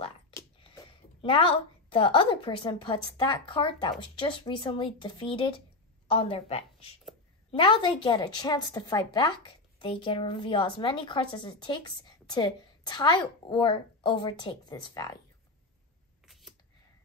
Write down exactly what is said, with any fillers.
black. Now, the other person puts that card that was just recently defeated on their bench. Now they get a chance to fight back. They can reveal as many cards as it takes to tie or overtake this value.